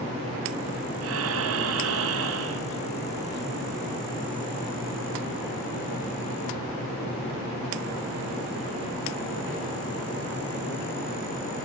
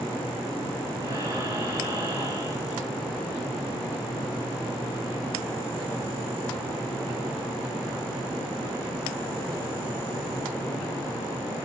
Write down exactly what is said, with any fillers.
(no speech)